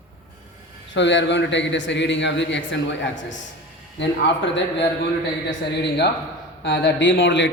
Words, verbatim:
So we are going to take it as a reading of the x and y axis. Then after that we are going to take it as a reading of uh, the demodulated